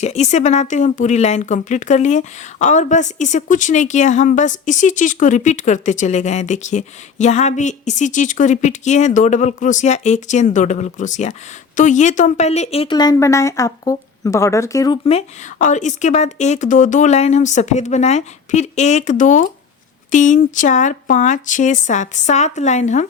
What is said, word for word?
इसे बनाते हुए हम पूरी लाइन कंप्लीट कर लिए और बस इसे कुछ नहीं किया, हम बस इसी चीज़ को रिपीट करते चले गए हैं। देखिए यहाँ भी इसी चीज़ को रिपीट किए हैं, दो डबल क्रोशिया, एक चेन, दो डबल क्रोशिया। तो ये तो हम पहले एक लाइन बनाए आपको बॉर्डर के रूप में, और इसके बाद एक दो दो लाइन हम सफ़ेद बनाए, फिर एक दो तीन चार पाँच छः सात सात लाइन हम